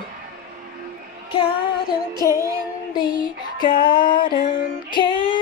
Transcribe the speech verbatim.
Cotton candy, cotton candy.